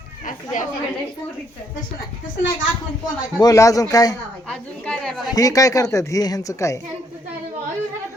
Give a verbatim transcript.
बोल अजून काय? ही काय करतात? ही ह्यांचं काय?